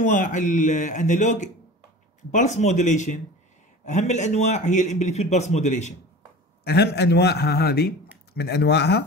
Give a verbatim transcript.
انواع الانالوج بلس موديليشن، اهم الانواع هي الامبليتيود بلس موديليشن، اهم انواعها هذه من انواعها